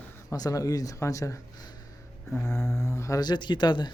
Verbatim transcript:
Masalan uy qancha xarajat ketadi,